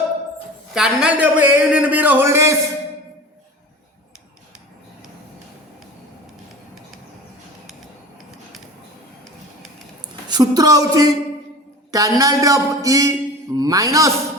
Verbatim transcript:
Karena dia punya biro holdis. Sutra uci karena dia I minus